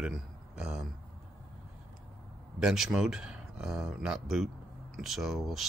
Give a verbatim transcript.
in um, bench mode, uh, not boot. So we'll